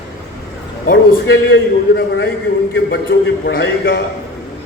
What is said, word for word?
और उसके लिए योजना बनाई कि उनके बच्चों की पढ़ाई का